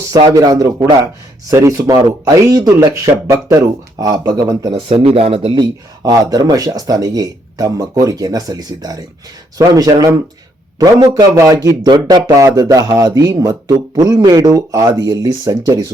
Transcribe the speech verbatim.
ಸಾವಿರ ಅಂದರೂ ಕೂಡ ಸರಿಸುಮಾರು ಐದು ಲಕ್ಷ ಭಕ್ತರು ಆ ಭಗವಂತನ ಸನ್ನಿಧಾನದಲ್ಲಿ ಆ ಧರ್ಮಶಾಸ್ತಾನಿಗೆ ತಮ್ಮ ಕೋರಿಕೆಯನ್ನು ಸಲ್ಲಿಸಿದ್ದಾರೆ. ಸ್ವಾಮಿ ಶರಣಂ. ಪ್ರಮುಖವಾಗಿ ದೊಡ್ಡ ಪಾದದ ಹಾದಿ ಮತ್ತು ಪುಲ್ಮೇಡು ಹಾದಿಯಲ್ಲಿ ಸಂಚರಿಸುವ